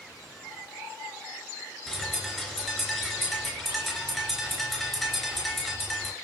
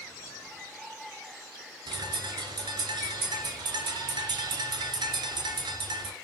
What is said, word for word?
(no speech)